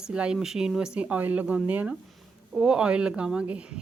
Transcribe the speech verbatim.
ਸਿਲਾਈ ਮਸ਼ੀਨ ਨੂੰ ਅਸੀਂ ਆਇਲ ਲਗਾਉਂਦੇ ਆ ਨਾ, ਉਹ ਆਇਲ ਲਗਾਵਾਂਗੇ।